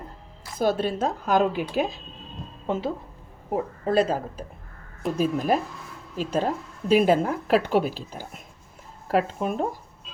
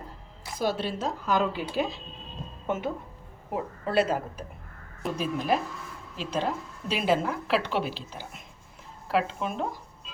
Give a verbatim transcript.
So ಅದರಿಂದ ಆರೋಗ್ಯಕ್ಕೆ ಒಂದು ಒಳ್ಳೆಯದಾಗುತ್ತೆ. ಕುದ್ದಿದ್ಮೇಲೆ ಈ ಥರ ದಿಂಡನ್ನು ಕಟ್ಕೋಬೇಕು. ಈ ಥರ ಕಟ್ಕೊಂಡು